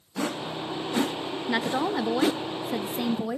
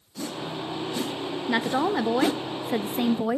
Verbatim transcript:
Not at all, my boy, said the same voice.